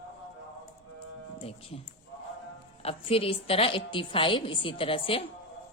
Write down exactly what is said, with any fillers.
देखिए अब फिर इस तरह पचासी इसी तरह से